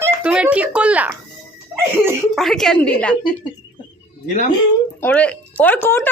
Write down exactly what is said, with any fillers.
তুমি ঠিক করলা আর কেন দিলা দিলাম ওরে ওর কোটা